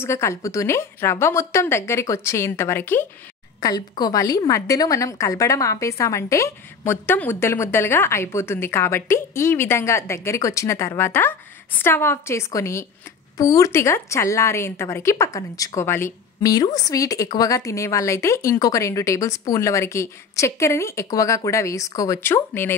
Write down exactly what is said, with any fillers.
గా కలుపుతూనే రవ్వ మొత్తం దగ్గరికి వచ్చేంత వరకు కలుపుకోవాలి. మధ్యలో మనం కలపడం ఆపేసామంటే మొత్తం ముద్దలు ముద్దలుగా అయిపోతుంది. కాబట్టి ఈ విధంగా దగ్గరికి వచ్చిన తర్వాత స్టవ్ ఆఫ్ చేసుకొని పూర్తిగా చల్లారేంత వరకు పక్కనుంచుకోవాలి. మీరు స్వీట్ ఎక్కువగా తినే వాళ్ళైతే ఇంకొక రెండు టేబుల్ స్పూన్ల వరకు చక్కెరని ఎక్కువగా కూడా వేసుకోవచ్చు. నేనైతే